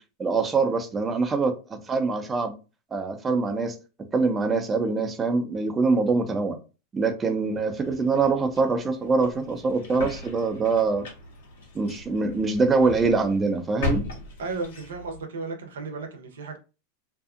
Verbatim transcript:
الآثار بس، لأن أنا حابب أتفاعل مع شعب، آه، أتفاعل مع ناس، أتكلم مع ناس، أقابل ناس، فاهم، يكون الموضوع متنوع. لكن فكرة إن أنا أروح أتفرج على شوية حجارة وشوية آثار وبتاع بس، ده ده مش م- مش ده جو العيلة عندنا، فاهم؟ ايوه، انا فاهم قصدك ايه، ولكن خلي بالك ان في حاجه